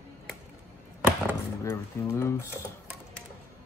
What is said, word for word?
Leave everything loose.